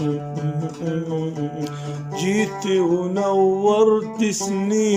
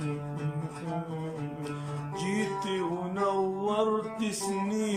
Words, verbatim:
جيت ونورت سنين